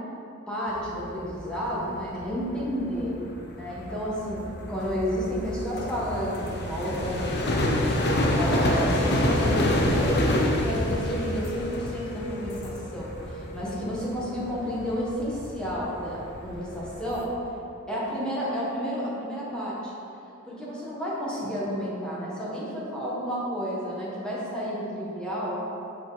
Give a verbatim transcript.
parte do aprendizado, né, é entender. Né? Então, assim, quando existem pessoas falando uma outra mas que você conseguiu compreender o essencial da conversação, é a primeira, é a primeira, a primeira parte. Porque você não vai conseguir argumentar, né? Se alguém for falar alguma coisa, né, que vai sair do trivial,